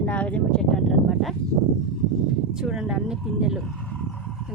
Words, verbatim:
నాగజమ్మ చెట్టు అంటారు అనమాట. చూడండి అన్ని పిందెలు